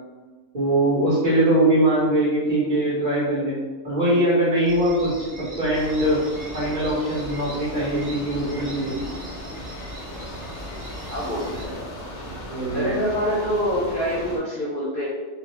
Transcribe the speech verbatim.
तो उसके लिए तो वो भी मान गए कि ठीक है ट्राई कर ले। और वही अगर नहीं हुआ कुछ तब तो एंड फाइनल ऑप्शन नौकरी का ही थी कि वो छोड़ ही देगी। हाँ वो तो है। हम्म। मेरे घर वाले तो क्या ही कुछ बोलते।